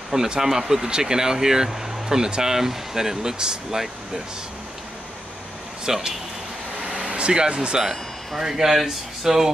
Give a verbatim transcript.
from the time I put the chicken out here, from the time that it looks like this. So, see you guys inside. All right, guys, so